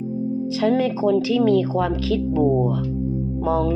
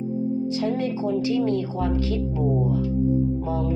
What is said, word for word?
ฉันเป็นคนที่มีความคิดบวกมอง